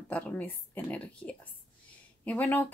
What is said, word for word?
dar mis energías. Y bueno,